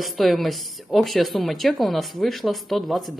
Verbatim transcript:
Стоимость, общая сумма чека у нас вышла сто двадцать